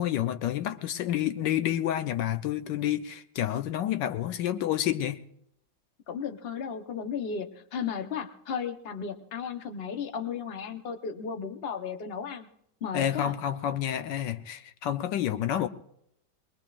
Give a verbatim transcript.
Ôi dụ mà tự nhiên bắt tôi sẽ đi đi đi qua nhà bà, tôi tôi đi chợ tôi nấu với bà, ủa sao giống tôi ô xin vậy? Cũng được thôi, đâu có vấn đề gì. Thôi mệt quá à. Thôi tạm biệt, ai ăn phần nấy đi, ông đi ngoài ăn, tôi tự mua bún bò về tôi nấu ăn. Mệt Ê, quá không à. không không nha. Ê, không có cái vụ mà nói một